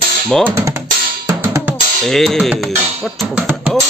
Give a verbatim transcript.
More. Hey, what? Oh.